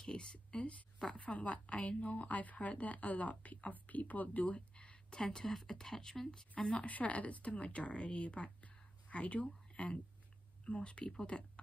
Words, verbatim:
case is, but from what I know, I've heard that a lot of people do tend to have attachments. I'm not sure if it's the majority, but I do, and most people that